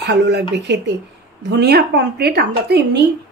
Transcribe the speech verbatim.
ভালো লাগবে খেতে। ধনিয়া পমফ্রেট আমরা তো এমনি